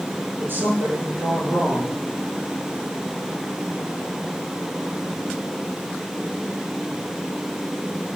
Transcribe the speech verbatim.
But something had gone wrong.